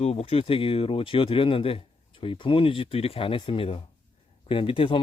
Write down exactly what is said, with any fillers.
목줄태기로 지어 드렸는데 저희 부모님 집도 이렇게 안 했습니다. 그냥 밑에서